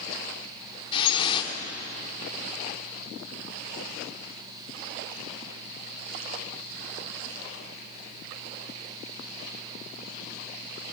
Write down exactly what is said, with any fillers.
(no speech)